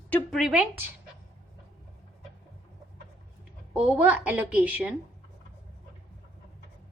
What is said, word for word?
To prevent over allocation